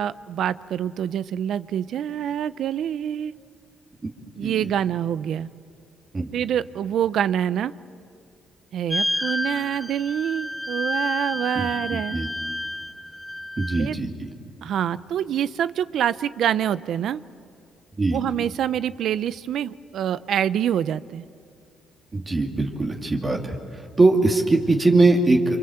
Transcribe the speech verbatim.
अ, बात करूँ तो जैसे लग जा गले, ये जी। गाना हो गया। हुँ, फिर वो गाना है ना, है अपना दिल तो आवारा, जी, जी, ये जी, जी, हाँ, तो ये सब जो क्लासिक गाने होते हैं ना, वो जी, हमेशा मेरी प्लेलिस्ट में अ, ऐड ही हो जाते हैं। जी, बिल्कुल अच्छी बात है। तो इसके पीछे मैं एक